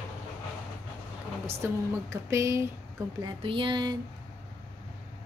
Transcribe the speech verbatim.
Kung gusto mong magkape, kompleto yan.